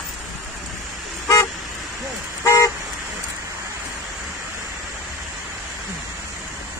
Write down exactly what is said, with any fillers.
(no speech)